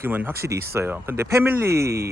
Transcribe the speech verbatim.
느낌은 확실히 있어요. 근데 패밀리